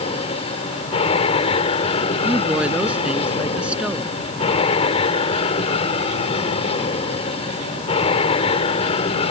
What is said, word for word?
You boil those things like a stove.